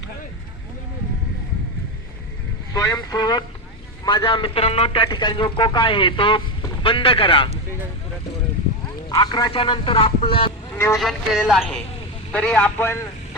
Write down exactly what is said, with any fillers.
स्वयंसेवक माझ्या मित्रांनो त्या ठिकाणी जो कोका आहे तो बंद करा. अकराच्या नंतर आपलं नियोजन केलेलं आहे तरी आपण